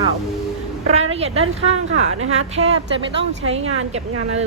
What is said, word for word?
รายละเอียดด้านข้างค่ะนะคะแทบจะไม่ต้องใช้งานเก็บงานอะไร